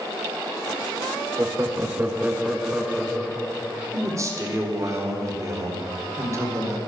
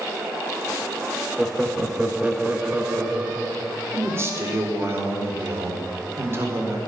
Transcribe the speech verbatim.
It's still wild, you know. Come on.